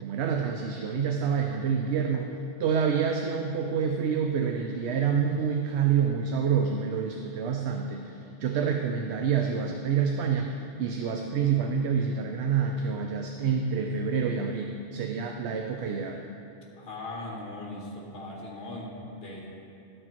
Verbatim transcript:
Como era la transición y ya estaba dejando el invierno, todavía hacía un poco de frío, pero en el día era muy cálido, muy sabroso, me lo disfruté bastante. Yo te recomendaría, si vas a ir a España y si vas principalmente a visitar Granada, que vayas entre febrero y abril, sería la época ideal. Ah, no, listo, parce, no, de